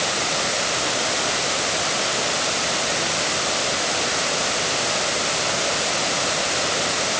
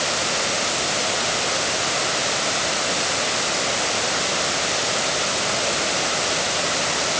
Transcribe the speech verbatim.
(no speech)